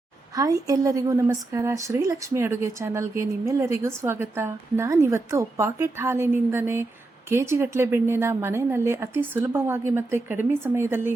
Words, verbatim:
Hi ಎಲ್ಲರಿಗೂ ನಮಸ್ಕಾರ. ಶ್ರೀಲಕ್ಷ್ಮಿ ಅಡುಗೆ ಚಾನಲ್ಗೆ ನಿಮ್ಮೆಲ್ಲರಿಗೂ ಸ್ವಾಗತ. ನಾನಿವತ್ತು ಪಾಕೆಟ್ ಹಾಲಿನಿಂದನೇ ಕೆಜಿಗಟ್ಟಲೆ ಬೆಣ್ಣೆನ ಮನೆಯಲ್ಲೇ ಅತಿ ಸುಲಭವಾಗಿ ಮತ್ತು ಕಡಿಮೆ ಸಮಯದಲ್ಲಿ